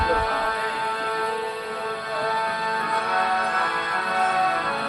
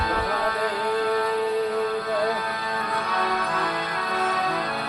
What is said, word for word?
(no speech)